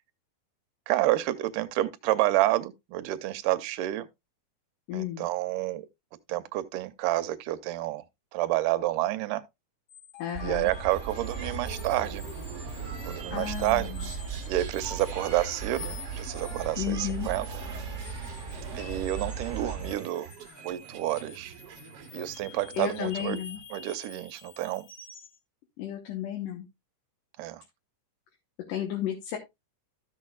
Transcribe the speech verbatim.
Cara, eu acho que eu eu tenho tra trabalhado, meu dia tem estado cheio, Hum. então o tempo que eu tenho em casa aqui eu tenho trabalhado online, né, e aí Aham. acaba que eu vou dormir mais tarde, vou dormir mais Ah. tarde, e aí preciso acordar cedo, preciso acordar seis e Uhum. cinquenta, e eu não tenho dormido oito horas, e isso tem impactado Eu muito também meu não. meu dia seguinte, não tem não? Eu também não. É. Eu tenho dormido se